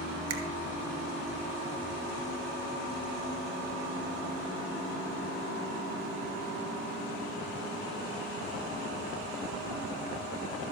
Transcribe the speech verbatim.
(no speech)